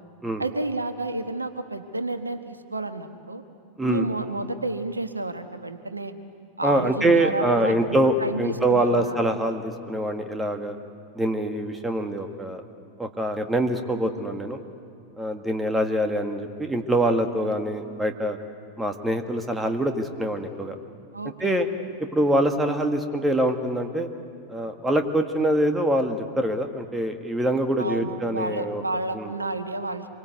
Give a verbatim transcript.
హ్మ్. అయితే ఇలాగా ఏదన్నా ఒక పెద్ద నిర్ణయం తీసుకోవాలన్నప్పుడు మీరు హ్మ్. మొ మొదట ఏం చేసేవారంటే వెంటనే ఆ ఆ! అంటే రోజుల్లో ఆహ్, ఎలాంటి ఇంట్లో, ఏం ట్రై ఇంట్లో వాళ్ళ చేసేవారు? సలహాలు తీసుకునేవాడిని. ఎలాగా దీన్ని ఈ విషయం ఉంది. ఒక, ఒక నిర్ణయం తీసుకోబోతున్నాను నేను. ఆహ్, దీన్ని ఎలా జేయాలి అని జెప్పి ఇంట్లో వాళ్ళతో గాని, బయట మా స్నేహితుల సలహాలు గూడా తీసుకునేవాడిని ఎక్కువగా. అంటే ఓకే. ఇప్పుడు వాళ్ళ సలహాలు తీసుకుంటే ఎలా ఉంటుందంటే ఆహ్, వాళ్ళకి తోచినదేదో వాళ్ళు జెప్తారు గదా! అంటే ఈ విధంగా గూడా జేయొచ్చు అనే అవునవును. ఒక వాళ్ళ హ్మ్. వాళ్ళకున్న ఐడియా వాళ్ళు చెప్తారు.